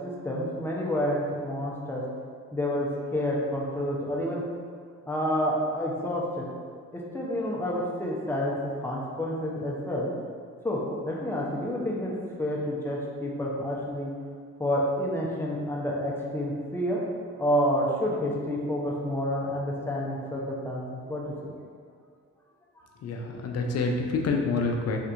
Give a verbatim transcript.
systems, many weren't monsters. They were scared, confused, or even uh, exhausted. Still, you know, I would say silence has consequences as well. So, let me ask you, do you think it's fair to judge people harshly for inaction under extreme fear, or should history focus more on understanding circumstances? What do you say? Yeah, that's a difficult moral question.